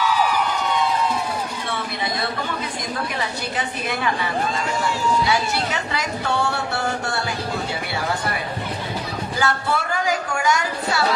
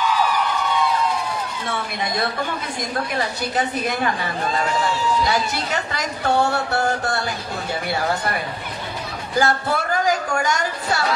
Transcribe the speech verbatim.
No, mira, yo como que siento que las chicas siguen ganando, la verdad. Las chicas traen todo, todo, toda la enjundia. Mira, vas a ver. La porra de Coral Sabor.